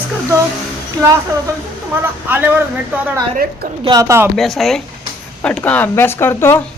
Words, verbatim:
करतो क्लास करतो तुम्हाला आल्यावरच भेटतो आता डायरेक्ट, कारण की आता अभ्यास आहे. पटकन अभ्यास करतो.